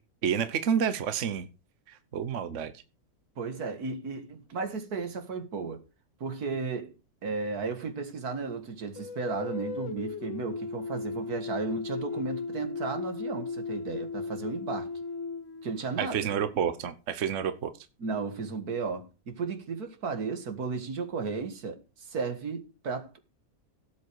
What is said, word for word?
E, né? Por que que não deve? Assim, ô maldade. Pois é, e, e- mas a experiência foi boa, porque é, aí eu fui pesquisar, né, no outro dia desesperado, eu nem dormi, fiquei, meu, o que que eu vou fazer? Vou viajar. Eu não tinha documento para entrar no avião, pra você ter ideia, para fazer o embarque, porque eu não tinha Aí fez no nada. aeroporto. Aí fez no aeroporto. Não, eu fiz um B O. E por incrível que pareça, boletim de ocorrência serve para.